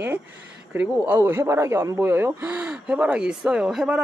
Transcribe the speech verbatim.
그리고 아우 해바라기 안 보여요? 해바라기 있어요. 해바라기